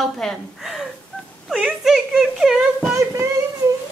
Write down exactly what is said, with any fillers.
Help him. Please take good care of my baby.